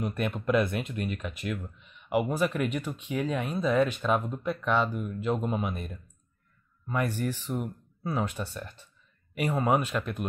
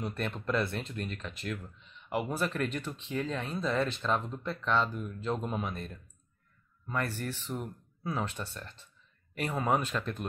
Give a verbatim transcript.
No tempo presente do indicativo, alguns acreditam que ele ainda era escravo do pecado de alguma maneira. Mas isso não está certo. Em Romanos capítulo